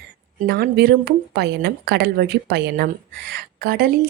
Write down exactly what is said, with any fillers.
நான் விரும்பும் பயணம் கடல் வழி பயணம். கடலில்